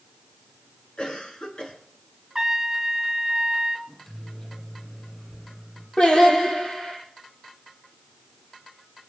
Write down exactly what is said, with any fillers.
(no speech)